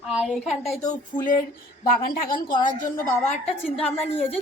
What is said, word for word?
আর এখানটায় তো ফুলের বাগান ঠাগান করার জন্য বাবা একটা চিন্তা ভাবনা নিয়েছে।